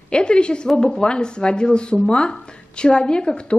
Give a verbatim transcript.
Это вещество буквально сводило с ума человека, кто